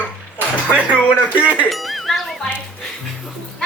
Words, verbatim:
ไม่รู้นะพี่นั่งลงไป